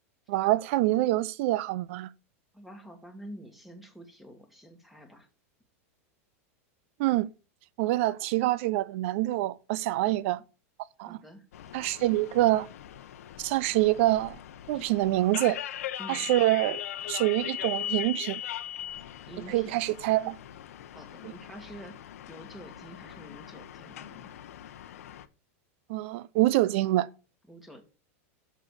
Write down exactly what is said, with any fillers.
玩儿猜谜的游戏好吗？好吧，好吧，那你先出题，我先猜吧。嗯，我为了提高这个的难度，我想了一个啊，好的。它是一个算是一个物品的名字，它嗯，是属于一种饮品，你可以开饮品。始猜了。好的，那它是有酒精还是无酒精的呢？呃，无酒精的，无酒。